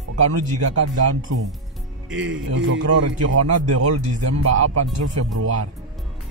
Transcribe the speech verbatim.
o ka no jiga ka dantlong e tlo kra re ke hona the whole December up until February